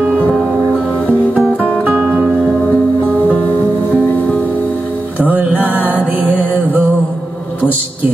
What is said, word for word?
Το λάδι εδώ πως και